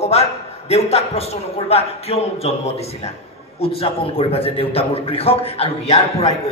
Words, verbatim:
কবা দেউতাক প্ৰশ্ন নকৰবা কিয় মোক জন্ম দিছিলা উদযাপন কৰিবা যে দেউতা মোৰ কৃষক আৰু ইয়াৰ পৰাই